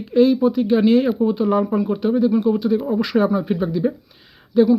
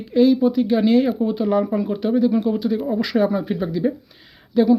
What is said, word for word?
এই প্রতিজ্ঞা নিয়ে কবুতর লালন পালন করতে হবে। দেখবেন কবুতর অবশ্যই আপনার ফিডব্যাক দিবে। দেখুন